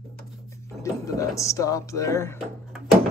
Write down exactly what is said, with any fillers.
Get into that stop there.